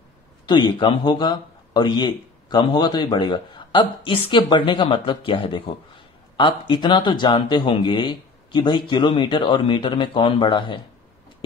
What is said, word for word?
तो ये कम होगा और ये कम होगा तो ये बढ़ेगा। अब इसके बढ़ने का मतलब क्या है? देखो, आप इतना तो जानते होंगे कि भाई किलोमीटर और मीटर में कौन बड़ा है।